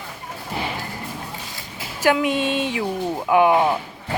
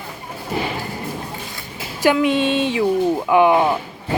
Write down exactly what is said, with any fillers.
จะมีอยู่เอ่อ